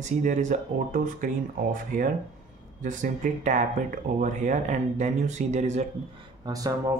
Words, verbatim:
See, there is a auto screen off here. Just simply tap it over here, and then you see there is a uh, some of